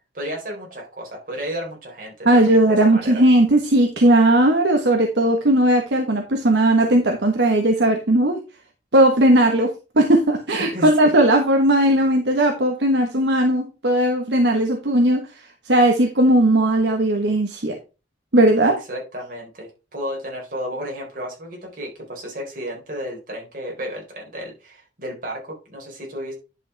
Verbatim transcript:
Podría hacer muchas cosas, podría ayudar a mucha gente también de Ayudar a esa mucha manera. gente, sí, claro, sobre todo que uno vea que alguna persona van a atentar contra ella y saber que no, uy, puedo frenarlo. Con la Sí, sola forma de la mente ya puedo frenar su mano, puedo frenarle su puño, o sea, decir como un no a la violencia, ¿verdad? exactamente. Puedo detener todo. Por ejemplo, hace poquito que, que pasó ese accidente del tren que, ve, el tren del, del barco, no sé si tú viste